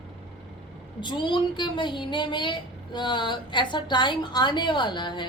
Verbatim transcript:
जून के महीने में आ, ऐसा टाइम आने वाला है